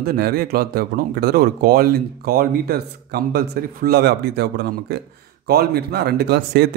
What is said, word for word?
வந்து நிறைய கிளாத் தேவைப்படும். கிட்டத்தட்ட ஒரு கால் கால் மீட்டர்ஸ் கம்பல்சரி ஃபுல்லாகவே அப்படி தேவைப்படும் நமக்கு. கால் மீட்டர்னால் ரெண்டு கிளாஸ் சேர்த்து